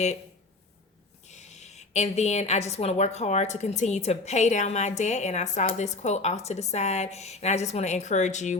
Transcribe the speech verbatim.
And then I just want to work hard to continue to pay down my debt. And I saw this quote off to the side, and I just want to encourage you.